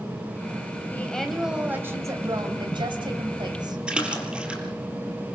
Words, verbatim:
The annual elections at Rome had just taken place.